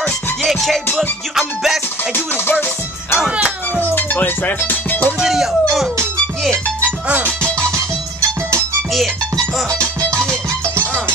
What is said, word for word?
Yeah, K-Book, you, I'm the best, and you the worst. Uh. Go ahead, Trev. Hold the video. Uh, yeah, uh, yeah, uh.